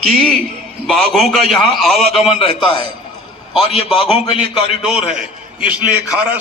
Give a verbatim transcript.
कि बाघों का यहाँ आवागमन रहता है और ये बाघों के लिए कॉरिडोर है, इसलिए खारा